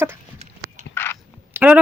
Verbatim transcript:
Tut.